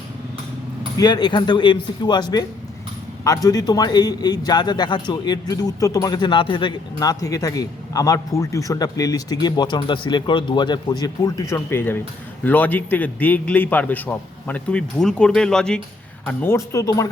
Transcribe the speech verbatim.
Clear? এখান থেকে MCQ আসবে। আর যদি তোমার এই এই যা যা দেখাচ্ছ এর যদি উত্তর তোমার কাছে না থেকে থাকে না থেকে থাকে আমার ফুল টিউশনটা প্লে লিস্টে গিয়ে বচনদা সিলেক্ট করো, দু হাজার পঁচিশে ফুল টিউশন পেয়ে যাবে। লজিক থেকে দেখলেই পারবে সব, মানে তুমি ভুল করবে লজিক, আর নোটস তো তোমার